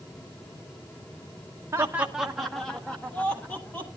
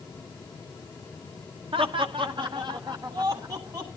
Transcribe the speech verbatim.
(no speech)